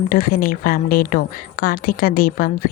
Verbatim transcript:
to cine family two Karthika దీపం